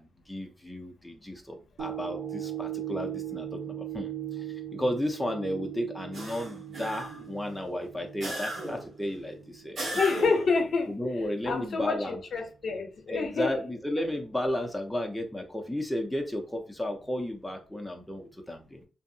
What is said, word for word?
give you the gist of about this particular this thing I'm talking about. Hmm. Because this one uh, will take another one hour if I tell you that that will tell you like this. Uh, don't worry, let I'm me so much balance. interested. Exactly. So let me balance and go and get my coffee. You said get your coffee, so I'll call you back when I'm done with what I'm doing.